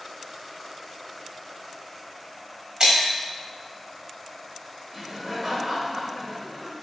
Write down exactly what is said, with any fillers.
(no speech)